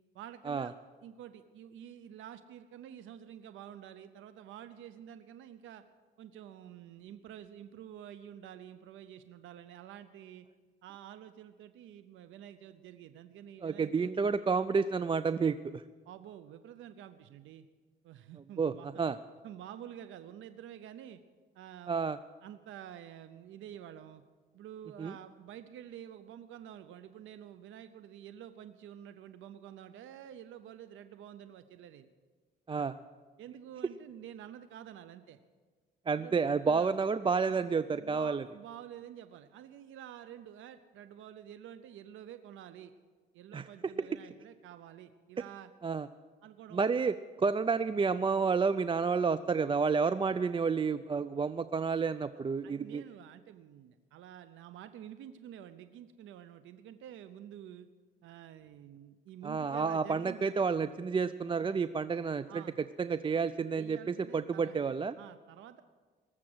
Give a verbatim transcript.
వాళ్ళకన్నా ఆ! ఇంకోటి ఈ ఈ లాస్ట్ ఇయర్ కన్నా ఈ సంవత్సరం ఇంకా బాగుండాలి. తర్వాత వాళ్ళు చేసిన దానికన్నా ఇంకా కొంచెం ఇంప్రూవైజ్ ఇంప్రూవ్ అయ్యి ఉండాలి. ఇంప్రూవైజేషన్ ఉండాలని అలాంటి ఆ ఆలోచనలతోటి మ వినాయక చవితి జరిగేది. అందుకని ఓకే. వినాయక దీంట్లో చవితి గూడా కాంపిటీషన్ అనమాట మీకు. అబ్బో! విపరీతమైన కాంపిటీషన్ అండి. అబ్బో! మా ఆహా! మామూలుగా కాదు. ఉన్న ఇద్దరమే గానీ ఆహ్, ఆ! అంత ఇదయ్యేవాళ్ళం. ఇప్పుడు హుహు. ఆహ్, బయటికెళ్ళి ఒక బొమ్మ కొందాం అనుకోండి. ఇప్పుడు నేను వినాయకుడిది యెల్లో పంచి ఉన్నటువంటి బొమ్మ కొందామంటే, "ఏయ్! యెల్లో బాలేదు రెడ్ బావుందని" మా చెల్లనేది. ఆ! ఆ! ఎందుకు అంటే నేనన్నది కాదనాలి అంతే. అంతే. అది ఆ! బాగున్నా గూడా బాలేదని చెప్తారు బా కావాలని. బాగోలేదని చెప్పాలి. అందుకని ఇలా రెండు "ఏహ్! రెడ్ బాగోలేదు. యెల్లో అంటే యెల్లోవే కొనాలి. యెల్లో పంచున్న వినాయకుడే కావాలి." ఇలా ఆ! అనుకోవడం వల్ల మరి కొనడానికి మీ అమ్మ వాళ్ళో, మీ నాన్న వాళ్ళో వస్తారు గదా! వాళ్ళెవరి మాట వినేవాళ్ళు? ఈ ఆహ్, బొమ్మ కొనాలి అన్నప్పుడు? ఆహ్, ఇది మీ నేను అంటే హ్మ్, అలా నా మాట వినిపించుకునేవాడిని, నెగ్గించుకునేవాడినన్నమాట. ఎందుకంటే ముందు ఆహ్, ఈ ఆ! ముందుగా ఆ అలా ఆ జరిగింది పండగకైతే కదా! వాళ్ళు నచ్చింది చేసుకున్నారు గదా! ఈ పండగ నాకు ఆ! నచ్చినట్టు ఖచ్చితంగా చేయాల్సిందే అని చెయ్యాల్సిందే జెప్పేసి తర్వాత పట్టుబట్టేవాళ్ళా? ఆ! తర్వాత